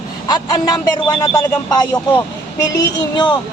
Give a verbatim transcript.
At ang number one na talagang payo ko, piliin nyo